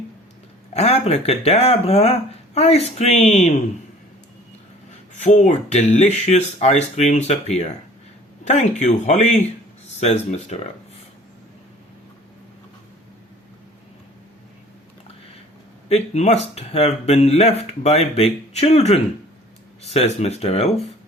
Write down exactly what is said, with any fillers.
Abracadabra, ice cream! Four delicious ice creams appear. Thank you, Holly, says Mister Elf. It must have been left by big children, says Mister Elf,